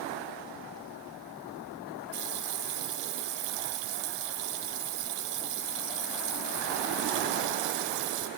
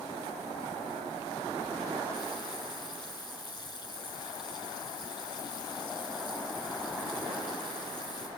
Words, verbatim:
(no speech)